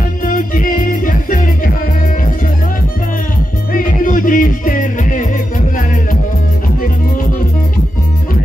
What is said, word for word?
noche se acerca, es muy triste recordarlo.